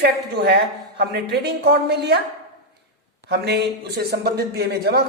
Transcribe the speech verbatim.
effect जो है हमने ट्रेडिंग अकाउंट में लिया, हमने उसे संबंधित बीए में जमा